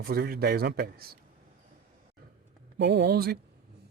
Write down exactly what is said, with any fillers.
um fusível de dez amperes. Bom, o onze